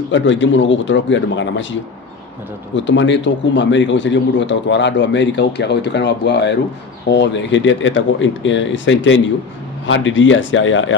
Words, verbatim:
watu waingi muno gukutora kwi andu magana macio gutumanitwo kuma America gucerio mundu hota gutwara andu America ukiaga witukana wa bua weru othe hindi etagwo centennial one hundred years ya